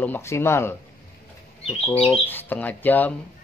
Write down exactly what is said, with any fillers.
belum maksimal, cukup setengah jam